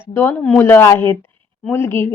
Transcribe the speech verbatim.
दोन मुलं आहेत. मुलगी